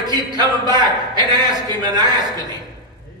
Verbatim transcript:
keep coming back and asking him and asking him.